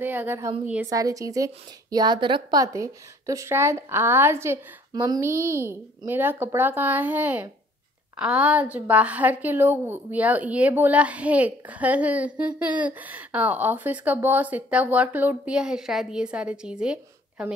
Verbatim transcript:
अगर हम ये सारी चीज़ें याद रख पाते तो शायद आज मम्मी मेरा कपड़ा कहाँ है, आज बाहर के लोग ये बोला है, कल ऑफिस का बॉस इतना वर्कलोड दिया है, शायद ये सारी चीज़ें हमें